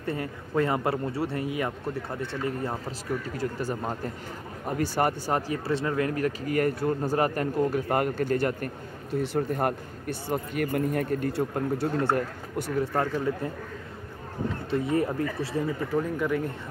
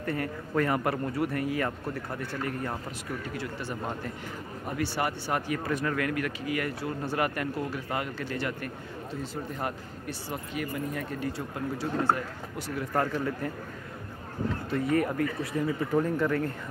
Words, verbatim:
हैं वो यहाँ पर मौजूद हैं। ये आपको दिखाते चलेगी यहाँ पर सिक्योरिटी की जो इंतजाम हैं। अभी साथ ही साथ ये प्रिजनर वैन भी रखी गई है, जो नज़र आता है इनको गिरफ़्तार करके ले जाते हैं। तो ये सूरत हाल इस वक्त ये बनी है कि डी चौक पर इनको जो भी नज़र है उसको गिरफ़्तार कर लेते हैं। तो ये अभी कुछ देर में पेट्रोलिंग करेंगे।